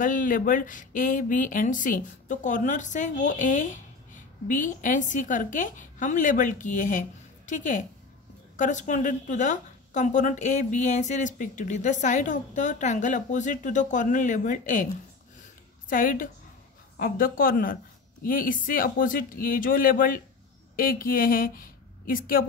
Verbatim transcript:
Labelled A B and सी, तो corner से वो ए बी एंड सी करके हम लेबल किए हैं, ठीक है, correspondent to the component A B and C respectively. The side of the triangle opposite to the corner labelled A, side of the corner, ये इससे अपोजिट, ये जो लेबल ए किए हैं इसके